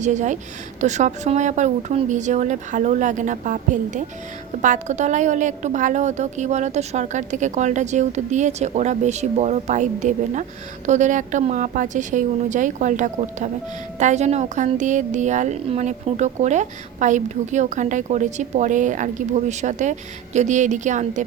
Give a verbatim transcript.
ভিজে যায়। তো সব সময় আবার উঠোন ভিজে হলে ভালোও লাগে না পা ফেলতে। তো পাতকোতলায় হলে একটু ভালো হতো, কি বলো তো, সরকার থেকে কলটা যেহেতু দিয়েছে ওরা বেশি বড় পাইপ দেবে না, তো ওদের একটা মাপ আছে, সেই অনুযায়ী কলটা করতে হবে। তাই জন্য ওখান দিয়ে দেয়াল মানে ফুটো করে পাইপ ঢুকিয়ে ওখানটায় করেছি। পরে আর কি ভবিষ্যতে যদি এদিকে আনতে